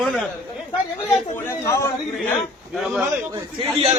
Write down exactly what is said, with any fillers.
செய்தியாளர்